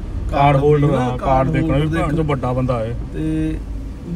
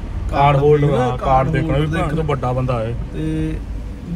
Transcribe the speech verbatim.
card holder card ਦੇਖਣਾ ਵੀ ਤੋਂ ਵੱਡਾ ਬੰਦਾ ਹੈ ਤੇ